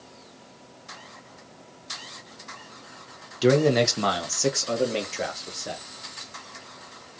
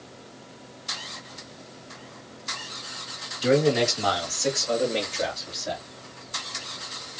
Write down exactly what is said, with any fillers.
During the next mile, six other mink traps were set.